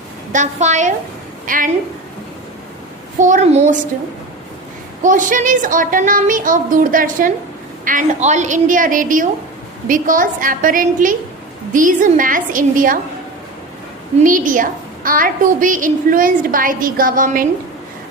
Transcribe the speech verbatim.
the five and foremost. Question is autonomy of Doordarshan and All India Radio, because apparently these mass India media are to be influenced by the government